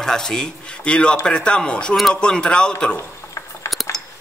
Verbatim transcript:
así y lo apretamos uno contra otro.